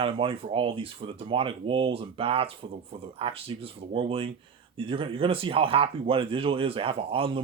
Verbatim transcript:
of money for all of these, for the demonic wolves and bats, for the for the action sequences, for the world building. You're gonna you're gonna see how happy Weta Digital is. They have an unlimited